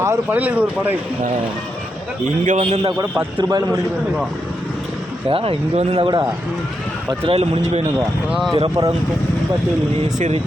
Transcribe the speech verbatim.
ஆறு படையில் இது ஒரு படை. இங்கே வந்திருந்தா கூட பத்து ரூபாயில் முடிஞ்சு போயிருந்தோம். இங்கே வந்திருந்தா கூட பத்து ரூபாயில் முடிஞ்சு போயிருந்தோம். திறப்பரம் கும்பத்தில் சிரி